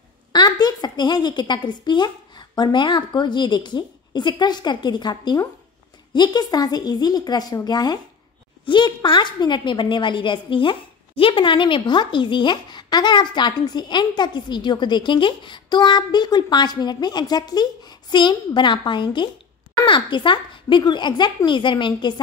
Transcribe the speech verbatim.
आप देख सकते हैं ये कितना क्रिस्पी है। और मैं आपको ये देखिए इसे क्रश करके दिखाती हूँ, ये किस तरह से इजीली क्रश हो गया है। ये एक पाँच मिनट में बनने वाली रेसिपी है। ये बनाने में बहुत इजी है। अगर आप स्टार्टिंग से एंड तक इस वीडियो को देखेंगे तो आप बिल्कुल पाँच मिनट में एग्जैक्टली सेम बना पाएंगे। हम आपके साथ बिल्कुल एग्जैक्ट मेजरमेंट के साथ